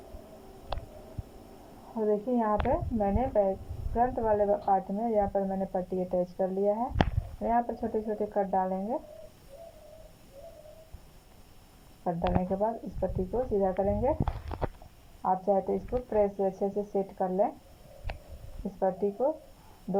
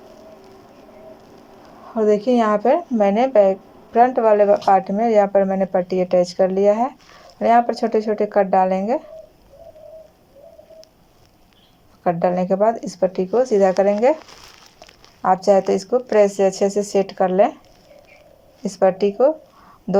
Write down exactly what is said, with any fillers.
और देखिए यहाँ पर मैंने बैक फ्रंट वाले पार्ट में यहाँ पर मैंने पट्टी अटैच कर लिया है और यहाँ पर छोटे छोटे कट डालेंगे। कट डालने के बाद इस पट्टी को सीधा करेंगे। आप चाहे तो इसको प्रेस से अच्छे से सेट कर लें। इस पट्टी को दो